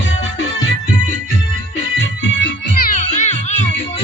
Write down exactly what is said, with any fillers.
(no speech)